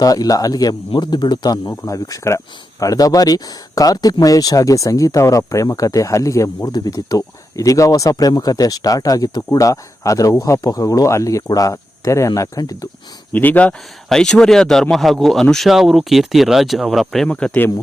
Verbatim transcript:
ಹೋಗುತ್ತಾ ಇಲ್ಲ ಅಲ್ಲಿಗೆ ಮುರಿದು ಬೀಳುತ್ತಾ ನೋಡೋಣ ವೀಕ್ಷಕರೇ. ಕಳೆದ ಬಾರಿ ಕಾರ್ತಿಕ್ ಮಹೇಶ್ ಹಾಗೆ ಸಂಗೀತ ಅವರ ಪ್ರೇಮ ಕತೆ ಅಲ್ಲಿಗೆ ಮುರಿದು ಬಿದ್ದಿತ್ತು. ಇದೀಗ ಹೊಸ ಪ್ರೇಮ ಕತೆ ಸ್ಟಾರ್ಟ್ ಆಗಿತ್ತು ಕೂಡ, ಅದರ ಊಹಾಪೋಹಗಳು ಅಲ್ಲಿಗೆ ಕೂಡ ತೆರೆಯನ್ನ ಕಂಡಿದ್ದು. ಇದೀಗ ಐಶ್ವರ್ಯ ಧರ್ಮ ಹಾಗೂ ಅನುಷಾ ಅವರು ಕೀರ್ತಿ ರಾಜ್ ಅವರ ಪ್ರೇಮ ಕತೆ